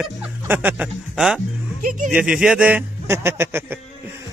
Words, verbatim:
¿Ah? diecisiete.